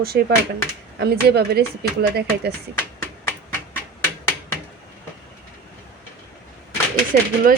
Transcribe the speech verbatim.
অবশ্যই পারবেন আমি যেভাবে রেসিপিগুলো দেখাইতেছি। এই সেটগুলো